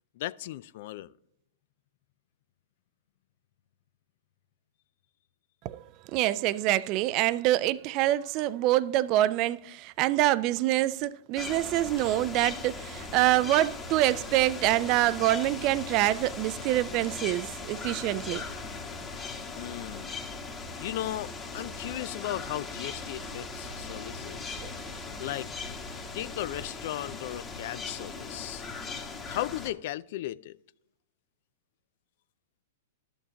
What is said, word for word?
That seems modern. Yes, exactly, and uh, it helps uh, both the government and the business businesses know that uh, what to expect, and the government can track discrepancies efficiently. Hmm. You know, I'm curious about how G S T affects services. Like, take a restaurant or a cab service. How do they calculate it?